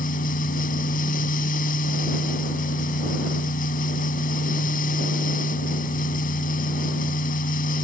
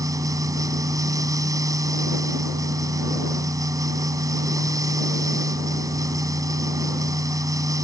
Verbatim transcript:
(no speech)